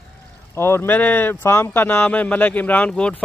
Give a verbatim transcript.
और मेरे फार्म का नाम है मलिक इमरान गोट।